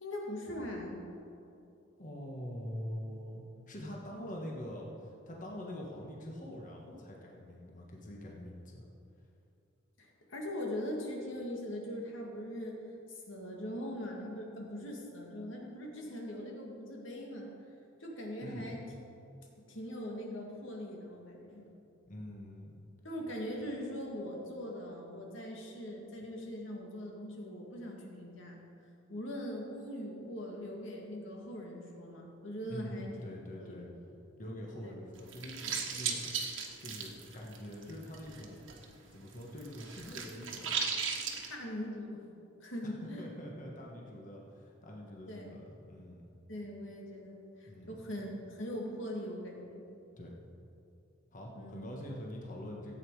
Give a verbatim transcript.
应该不是吧？哦，是他当了那个他当了那个皇帝之后，然后才改的名字吗？给自己改的名字。而且我觉得其实挺有意思的，就是他不是死了之后嘛，他不是呃不是死了之后，他不是之前留了一个无字碑嘛，就感觉还嗯挺挺有那个魄力的，我感觉。嗯就是感觉就是说我做的，我在世在这个世界上我做的东西，我不想去评价，无论功与过，留给那个后人说嘛，我觉得还嗯，挺有对对对，魄力的。留给后人对。说，就是一种那种就是感觉就是他那种怎么说对这个世界的一种大民主。大女主的大女主的这对个嗯对，我也觉得就嗯很很有魄力，我感觉。对，好，很高兴和你讨论这个。